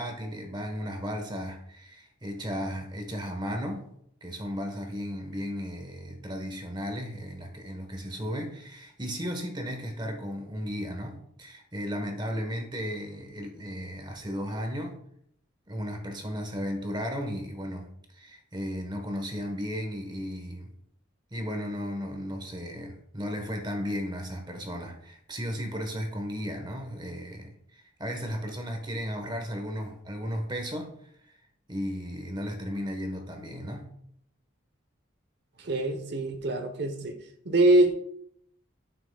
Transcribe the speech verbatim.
que le van unas balsas hechas, hechas a mano, que son balsas bien, bien eh, tradicionales en, la que, en lo que se sube, y sí o sí tenés que estar con un guía, ¿no? Eh, lamentablemente el, eh, hace dos años unas personas se aventuraron y bueno, eh, no conocían bien y, y, y bueno, no, no, no sé, no le fue tan bien a esas personas. Sí o sí, por eso es con guía, ¿no? Eh, a veces las personas quieren ahorrarse algunos, algunos pesos y no les termina yendo tan bien, ¿no? Ok, sí, claro que sí. De